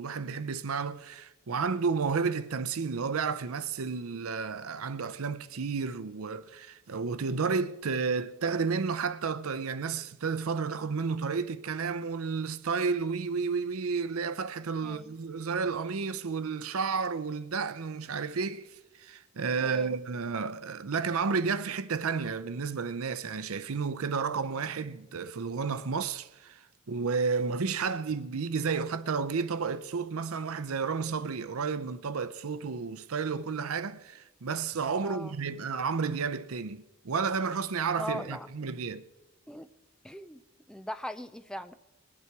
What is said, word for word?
الواحد بيحب يسمع له. وعنده موهبة التمثيل، اللي هو بيعرف يمثل، آه، عنده أفلام كتير و... وتقدري ت- تاخدي منه حتى ط- يعني الناس ابتدت فترة تاخد منه طريقة الكلام والستايل وي وي وي وي اللي هي فتحة ال- زرار القميص والشعر والدقن ومش عارف ايه. آه، آه، لكن عمرو دياب في حتة تانية بالنسبة للناس، يعني شايفينه كده رقم واحد في الغنى في مصر. ومفيش حد بيجي زيه، حتى لو جه طبقة صوت مثلا واحد زي رامي صبري قريب من طبقة صوته وستايله وكل حاجة، بس عمره ما اه هيبقى عمرو دياب التاني، ولا تامر حسني عرف اه يبقى لا عمرو دياب. ده حقيقي فعلا.